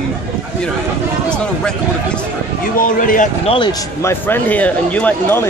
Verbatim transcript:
You know, it's not a record of history. You already acknowledged my friend here, and you acknowledged